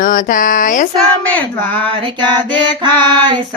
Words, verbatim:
થાય સામે દ્વારકા દેખાય.